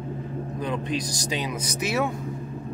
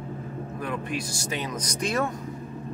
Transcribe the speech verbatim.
Little piece of stainless steel.